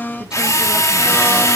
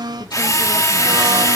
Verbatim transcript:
(no speech)